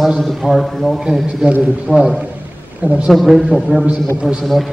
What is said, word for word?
Of the part, we all came together to play. And I'm so grateful for every single person up here.